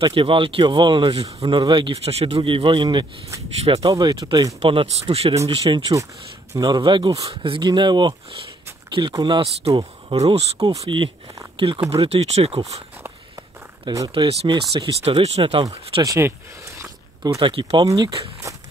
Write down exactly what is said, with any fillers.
takie walki o wolność w Norwegii w czasie drugiej wojny światowej. Tutaj ponad stu siedemdziesięciu Norwegów zginęło, kilkunastu Rusków i kilku Brytyjczyków. Także to jest miejsce historyczne. Tam wcześniej był taki pomnik